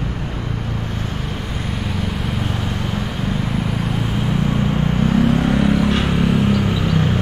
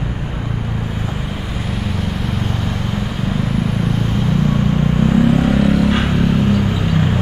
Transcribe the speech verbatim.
(no speech)